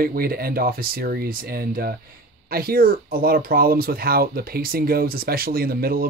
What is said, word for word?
Great way to end off a series, and uh, I hear a lot of problems with how the pacing goes, especially in the middle of